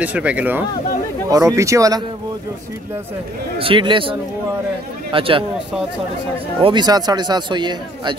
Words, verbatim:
चालीस रुपए किलो है। और वो पीछे वाला वो जो सीडलेस है, सीडलेस वो आ रहा है अच्छा, वो, सात, साढ़े सात सौ वो भी सात साढ़े सात सौ ये अच्छा।